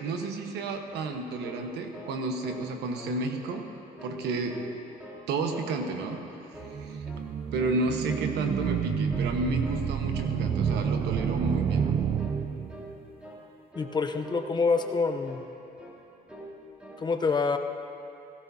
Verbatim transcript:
No sé si sea tan tolerante cuando esté, o sea, cuando esté en México, porque todo es picante, ¿no? Pero no sé qué tanto me pique, pero a mí me gusta mucho el picante, o sea, lo tolero muy bien. Y por ejemplo, ¿cómo vas con... ¿Cómo te va